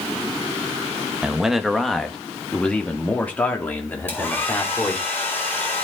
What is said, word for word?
And when it arrived, it was even more startling than had been the fast voice